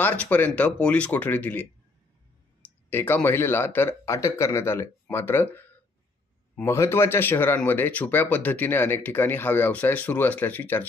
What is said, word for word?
मार्चपर्यंत पोलीस कोठडी दिली. एका महिलेला तर अटक करण्यात आले. मात्र महत्त्वाच्या शहरांमध्ये छुप्या पद्धतीने अनेक ठिकाणी हा व्यवसाय सुरू असल्याची चर्चा